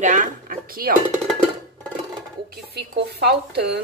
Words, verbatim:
Aqui, ó, o que ficou faltando